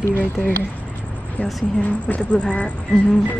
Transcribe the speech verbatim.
right there. Y'all see him with the blue hat? Mm-hmm.